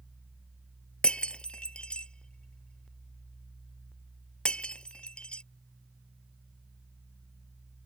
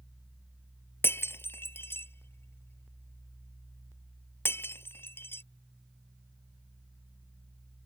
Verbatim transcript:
(no speech)